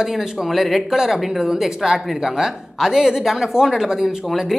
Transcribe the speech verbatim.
பார்த்தீங்கன்னு வச்சுக்கோங்களேன் red colour அப்படின்றது வந்து எக்ஸ்ட்ரா ஆட் பண்ணியிருக்காங்க. அதே இது டாமினா ஃபோர் ஹண்ட்ரட்ல பார்த்தீங்கன்னு வச்சுக்கோங்களேன்